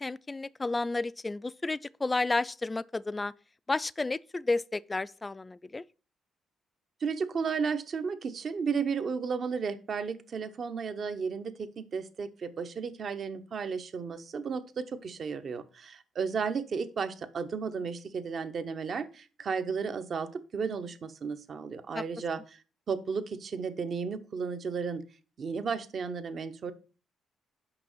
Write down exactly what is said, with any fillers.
Temkinli kalanlar için bu süreci kolaylaştırmak adına başka ne tür destekler sağlanabilir? Süreci kolaylaştırmak için birebir uygulamalı rehberlik, telefonla ya da yerinde teknik destek ve başarı hikayelerinin paylaşılması bu noktada çok işe yarıyor. Özellikle ilk başta adım adım eşlik edilen denemeler kaygıları azaltıp güven oluşmasını sağlıyor. Ayrıca Haklısın. topluluk içinde deneyimli kullanıcıların yeni başlayanlara mentor